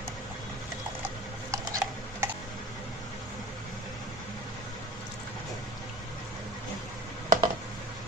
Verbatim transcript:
(no speech)